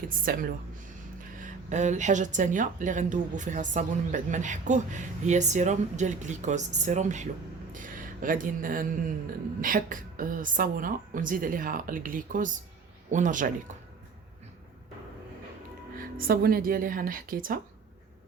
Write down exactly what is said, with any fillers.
كتستعملوها. الحاجه الثانيه اللي غندوبوا فيها الصابون من بعد ما نحكوه هي سيروم ديال الجليكوز، سيروم الحلو. غادي نحك الصابونه ونزيد عليها الجليكوز ونرجع لكم. الصابونه ديالي انا حكيتها